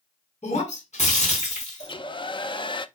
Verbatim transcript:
Whoops.